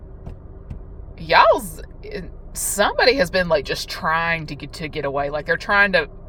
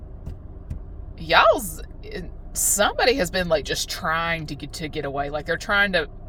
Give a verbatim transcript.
y'all's somebody has been like just trying to get to get away. Like they're trying to